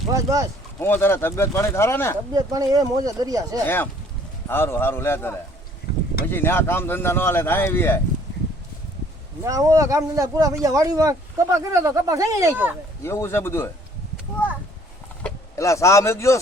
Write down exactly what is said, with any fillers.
બસ બસ હું તારે તબિયત પાણી થારા ને તબિયત પાણી એ મોજે દરિયા છે એમ સારું સારું લે તારે પછી ના કામ ધંધા નો હાલે થાય બી ના હો કામ ધંધા પૂરા થઈ ગયા વાડીમાં કપા કર્યો તો કપા ખાઈ નાખ્યો એવું છે બધું એલા સા મેકજો